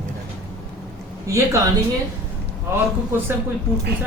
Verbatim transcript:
ये कहानी है। और कोई क्वेश्चन कोई पूछ